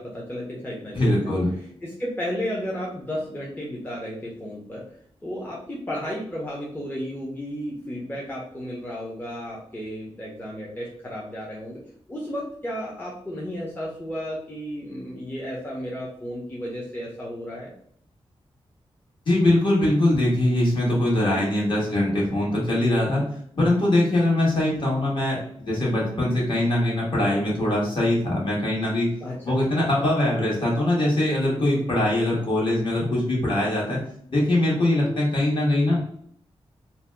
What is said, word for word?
पता चला कि अच्छा इतना चाहिए था। बिल्कुल। इसके पहले अगर आप दस घंटे बिता रहे थे फ़ोन पर, तो आपकी पढ़ाई प्रभावित हो रही होगी, फीडबैक आपको मिल रहा होगा, आपके एग्ज़ाम या टेस्ट खराब जा रहे होंगे। उस वक़्त क्या आपको नहीं एहसास हुआ कि उम, ये ऐसा मेरा फ़ोन की वज़ह से ऐसा हो रहा है? जी, बिल्कुल, बिल्कुल देखिए इसमें तो कोई दोराय नहीं है, दस घंटे फ़ोन तो चल ही रहा था। परंतु देखिए अगर मैं सही बताऊँ ना, मैं जैसे बचपन से कहीं न कहीं न पढ़ाई में थोड़ा सही था। मैं कहीं न कहीं वो अच्छा, कहते हैं ना अबव एवरेज था। तो ना जैसे अगर कोई पढ़ाई अगर कॉलेज में अगर कुछ भी पढ़ाया जाता है, देखिए मेरे को ये लगता है कहीं न कहीं ना